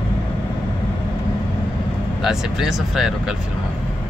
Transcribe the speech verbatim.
La se prins o fraierul că-l filmăm?